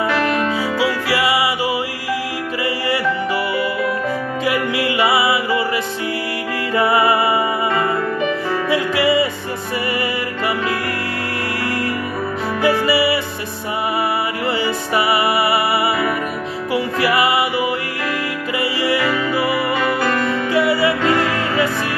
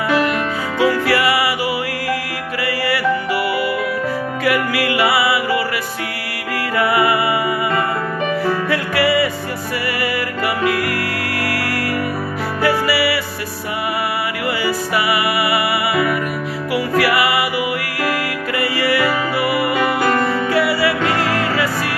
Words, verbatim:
confiado y creyendo que el milagro recibirá. El que se acerca a mí es necesario estar confiado y creyendo que de mí recibirá.